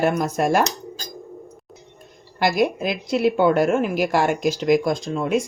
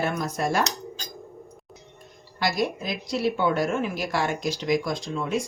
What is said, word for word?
ಗರಂ ಮಸಾಲ ಹಾಗೆ red chilli powder ನಿಮಗೆ ಖಾರಕ್ಕೆ ಎಷ್ಟು ಬೇಕೋ ಅಷ್ಟು ನೋಡಿ